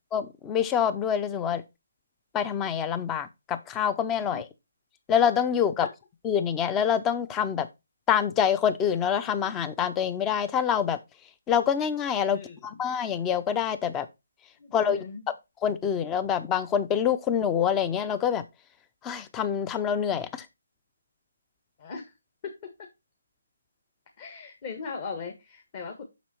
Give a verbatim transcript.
ก็ไม่ชอบด้วย รู้สึกว่า ไปทำไมอะ ลำบาก กับข้าวก็ไม่อร่อย แล้วเราต้องอยู่กับคนอื่น อย่างเงี้ย แล้วเราต้องทำแบบตามใจคนอื่นเนาะ เราทำอาหารตามตัวเองไม่ได้ ถ้าเราแบบ เราก็ง่าย ๆ อะ เรากินมาม่าอย่างเดียวก็ได้ แต่แบบพอเราอยู่กับคนอื่น แล้วแบบบางคนเป็นลูกคุณหนู อะไรอย่างเงี้ย เราก็แบบ ทำ ทำเราเหนื่อยอะ นึกภาพออกเลย แต่ว่าคุณ